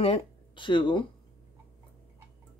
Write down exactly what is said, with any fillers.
it to